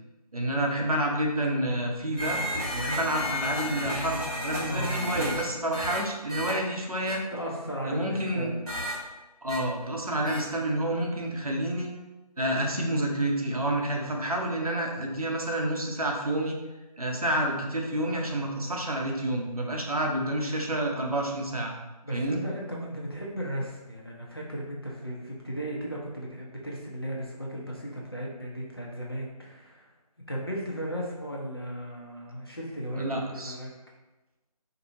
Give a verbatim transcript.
لإن أنا باحب ألعب جدًا فيفا، وباحب ألعب ألعاب الحرب، أنا بالنسبة لي دي هواية، بس ما باحاولش الهواية دي شوية تأثّر آآ عليك ممكن بالسلب. آه، تأثّر عليَّ بالسلب إن هو ممكن تخلّيني آآ أسيب مذاكرتي أو أعمل حاجة، فباحاول إن أنا أدّيها مثلًا نُص ساعة في يومي، آآ ساعة بالكتير في يومي عشان ما تأثّرش على بقية يومي، ما ابقاش قاعد قدّام الشاشة أربعة وعشرين ساعة، بس فاهمني؟ أنت أنت كنت بتحب الرسم، يعني أنا فاكر إن أنت في في ابتدائي كده كنت بتحب ترسم اللي هي الرسومات البسيطة بتاعتنا دي بتاعت زمان. كمّلت في الرسم والّا شِلت الهواية دي لأ من الص دماغك؟